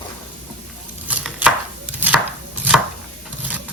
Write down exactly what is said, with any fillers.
(no speech)